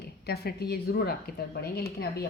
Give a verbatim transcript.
definitely ये ज़रूर आपकी तरफ बढ़ेंगे, लेकिन अभी